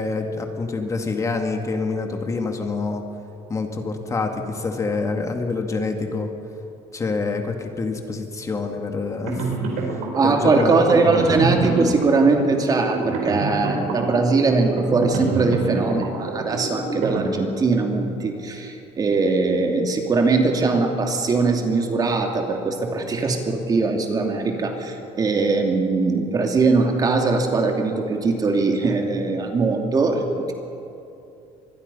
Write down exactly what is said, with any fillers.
Eh, appunto i brasiliani che hai nominato prima sono molto portati, chissà se a, a livello genetico c'è qualche predisposizione per, per Ah, qualcosa a giocare. livello genetico sicuramente c'è, perché dal Brasile vengono fuori sempre dei fenomeni, ma adesso anche dall'Argentina molti. E sicuramente c'è una passione smisurata per questa pratica sportiva in Sud America. E, mm, il Brasile non a caso è la squadra che ha vinto più titoli eh, al mondo,